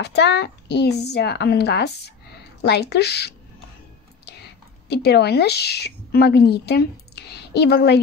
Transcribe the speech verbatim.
After is uh, Among Us, Лайкыш, Пеппероныш, Магниты. И во главе